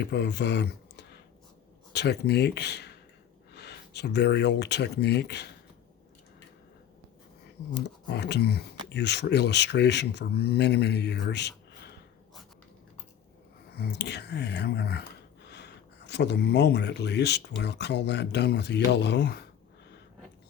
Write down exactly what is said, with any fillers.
of uh, technique. It's a very old technique, often used for illustration for many, many years. Okay, I'm gonna, for the moment at least, we'll call that done with the yellow.